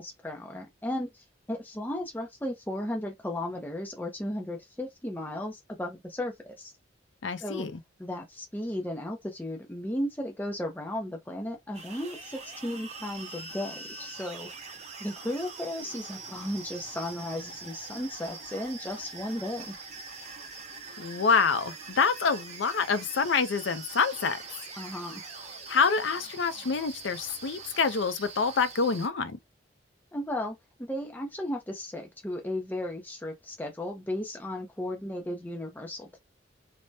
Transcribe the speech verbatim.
miles per hour, and it flies roughly four hundred kilometers or two hundred fifty miles above the surface. I So see. that speed and altitude means that it goes around the planet about sixteen times a day. So the crew up there sees a bunch of sunrises and sunsets in just one day. Wow, that's a lot of sunrises and sunsets. Uh-huh. How do astronauts manage their sleep schedules with all that going on? Well, they actually have to stick to a very strict schedule based on coordinated universal.